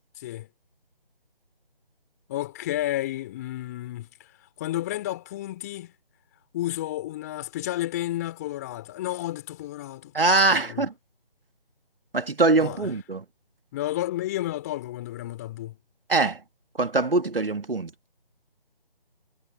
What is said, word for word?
Sì. Ok, mm, quando prendo appunti uso una speciale penna colorata. No, ho detto colorato. Ah, Madonna. ma ti toglie un No, eh. punto. Me lo tol- io me lo tolgo quando premo tabù. Eh, con tabù ti toglie un punto.